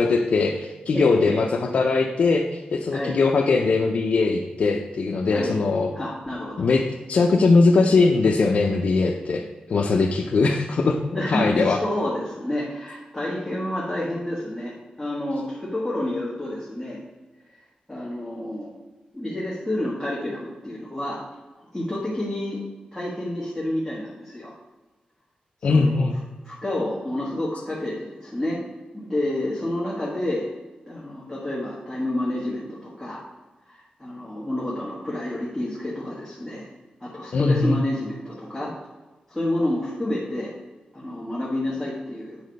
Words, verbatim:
出て、企業でまず働いて、で、その企業派遣で エムビーエー 行ってっていうので、その、あ、なるほど。めちゃくちゃ難しいんですよね、エムビーエー って。噂で聞く、この範囲では。そうですね。大変は大変ですね。あの、聞くところによるとですね、あの、ビジネススクールのカリキュラムっていうのは、意図的に大変にしてるみたいなんですよ。うんうそのん。ふ負荷をものすごくかけてですね、で、その中で、あの、例えばタイムマネジメントとか、あの、物事のプライオリティ付けとかですね、あとスうんうトレスマん。ネジメントとか、そういうものも含めて、あの、学びなさいっていう